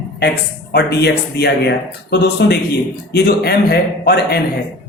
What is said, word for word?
x और dx दिया गया है। तो दोस्तों देखिए ये जो m है और n है